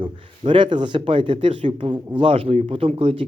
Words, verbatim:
Берете, засипаєте тирсою влажною, потім, коли тільки